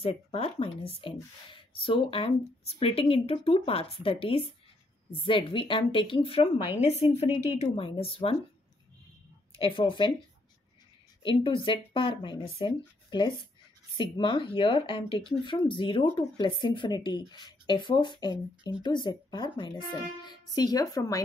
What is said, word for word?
z bar minus n. So I am splitting into two parts, that is z. We am taking from minus infinity to minus one f of n into z bar minus n plus sigma. Here I am taking from zero to plus infinity f of n into z bar minus n. See here, from minus